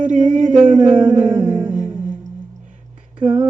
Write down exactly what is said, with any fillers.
Di da na na